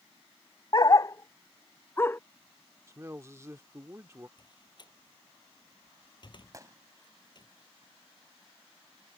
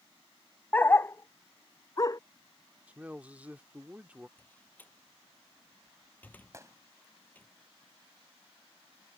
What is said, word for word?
Smells as if the woods were